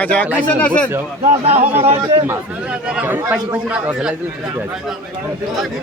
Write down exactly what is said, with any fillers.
যাক